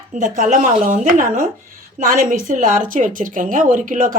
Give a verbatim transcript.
இந்த கடல மாவில் வந்து நான் நானே மிக்சியில் அரைச்சி வச்சுருக்கேங்க. ஒரு கிலோ